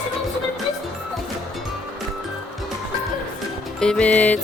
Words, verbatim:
Evet.